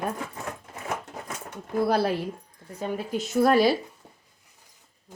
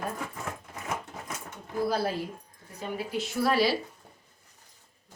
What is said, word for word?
उपयोगाला येईल. त्याच्यामध्ये टिश्यू घालेल.